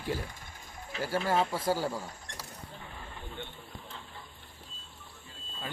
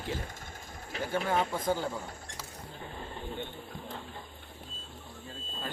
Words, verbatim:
केलंय, त्याच्यामुळे हा पसरलाय बघा.